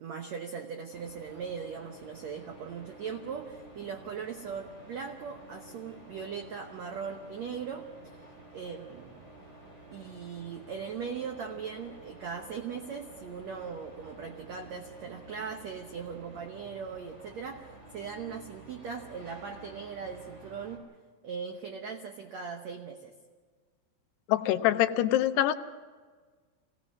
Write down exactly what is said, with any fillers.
mayores alteraciones en el medio, digamos, si no se deja por mucho tiempo. Y los colores son blanco, azul, violeta, marrón y negro. Eh, y en el medio también, eh, cada seis meses, si uno como practicante asiste a las clases, si es buen compañero y etcétera, se dan unas cintitas en la parte negra del cinturón. Eh, en general se hace cada seis meses. Ok, perfecto. Entonces estamos